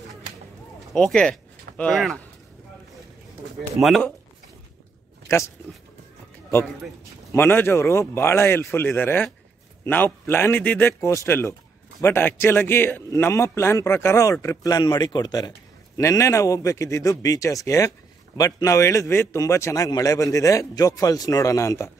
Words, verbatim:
Okay ಮನೋ ಕಷ್ಟ okay Manoj ಅವರು ಭಾಳ ಹೆಲ್ಪ್ಫುಲ್ ಇದ್ದಾರೆ. ನಾವು ಪ್ಲ್ಯಾನ್ ಇದ್ದಿದ್ದೆ ಕೋಸ್ಟಲ್ಲು, ಬಟ್ ಆ್ಯಕ್ಚುಲಾಗಿ ನಮ್ಮ ಪ್ಲ್ಯಾನ್ ಪ್ರಕಾರ ಅವ್ರು ಟ್ರಿಪ್ ಪ್ಲ್ಯಾನ್ ಮಾಡಿ ಕೊಡ್ತಾರೆ. ನಿನ್ನೆ ನಾವು ಹೋಗ್ಬೇಕಿದ್ದು ಬೀಚಸ್ಗೆ, ಬಟ್ ನಾವು ಹೇಳಿದ್ವಿ ತುಂಬ ಚೆನ್ನಾಗಿ ಮಳೆ ಬಂದಿದೆ, ಜೋಗ್ ಫಾಲ್ಸ್ ನೋಡೋಣ ಅಂತ.